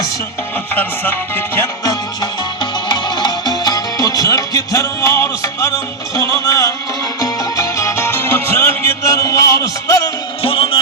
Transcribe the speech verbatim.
Ötersa ketgandan keyin o'tib ketar varislarim qo'lini, o'tib ketar varislarim qo'lini.